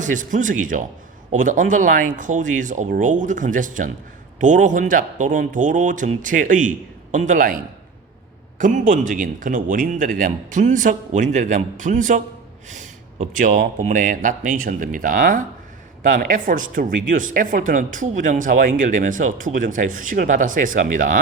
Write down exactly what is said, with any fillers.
분석이죠. of the underlying causes of road congestion. 도로 혼잡 또는 도로 정체의 underlying 근본적인 그런 원인들에 대한 분석, 원인들에 대한 분석 없죠. 본문에 not mentioned입니다. 다음에 efforts to reduce. effort는 to 부정사와 연결되면서 to 부정사의 수식을 받아서 해석합니다.